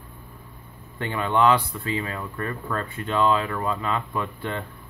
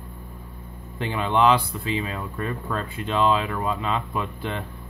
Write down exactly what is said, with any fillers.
thinking I lost the female crib. Perhaps she died or whatnot, but uh,